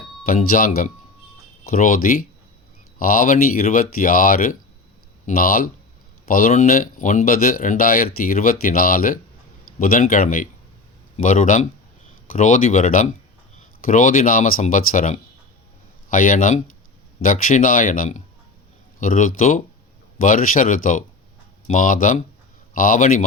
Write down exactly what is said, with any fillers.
பஞ்சாங்கம் குரோதி ஆவணி இருபத்தி ஆறு, நாள் பதினொன்று ஒன்பது ரெண்டாயிரத்தி இருபத்தி நாலு, புதன்கிழமை. வருடம் குரோதி வருடம், குரோதி நாம சம்பத்சரம். அயனம் தக்ஷிணாயனம். ருத்து வருஷ ருத்தோ. மாதம் ஆவணி